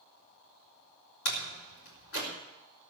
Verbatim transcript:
(no speech)